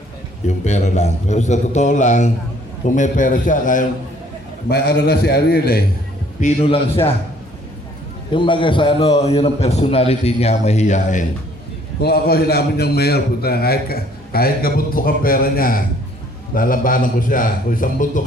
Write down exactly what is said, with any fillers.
Yung pera lang. Pero sa totoo lang, kung may pera siya, kaya may ano na si Ariel eh, pino lang siya. Yung mga sa ano, yun ang personality niya, mahihiyain. Kung ako hinamon yung mayor, puta, kahit, kahit kabuntok ang pera niya, lalabanan ko siya. Kung isang buntok